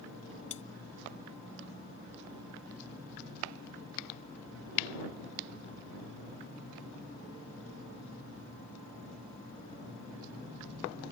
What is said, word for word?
(no speech)